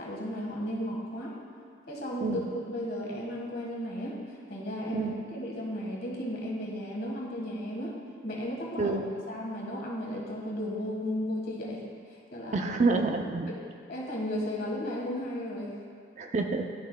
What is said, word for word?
ở trong này họ nên mỏng quá. Cái xong từ bây giờ em ăn qua trên này á, thành ra em cái vị trong này đến khi mà em về nhà em nấu ăn cho nhà em á, mẹ em thắc mắc là sao mà nấu ăn mày lại cho cái đường vô vô, vô chi vậy? Cái là em thành người Sài Gòn lúc này không hay rồi.